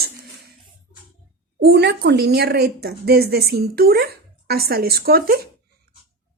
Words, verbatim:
una con línea recta desde cintura hasta el escote